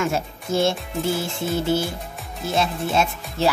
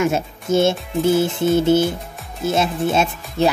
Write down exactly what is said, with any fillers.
है, के B C D E F G H ये